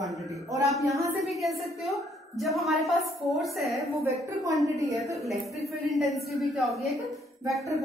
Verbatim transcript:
Quantity. और आप यहां से भी कह सकते हो जब हमारे पास फोर्स है वो वेक्टर क्वांटिटी है तो इलेक्ट्रिक फील्ड इंटेंसिटी भी क्या होगी, एक वेक्टर